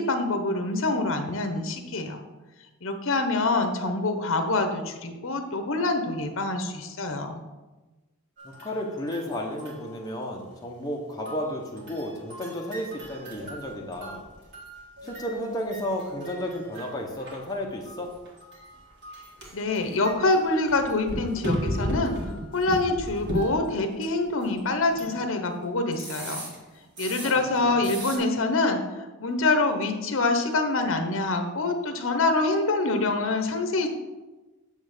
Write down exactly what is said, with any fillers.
방법을 음성으로 안내하는 식이에요. 이렇게 하면 정보 과부하도 줄이고 또 혼란도 예방할 수 있어요. 역할을 분리해서 알림을 보내면 정보 과부하도 줄고 장점도 살릴 수 있다는 게 인상적이다. 실제로 현장에서 긍정적인 변화가 있었던 사례도 있어? 네, 역할 분리가 도입된 지역에서는 혼란이 줄고 대피 행동이 빨라진 사례가 보고됐어요. 예를 들어서 일본에서는 문자로 위치와 시간만 안내하고 또 전화로 행동 요령을 상세히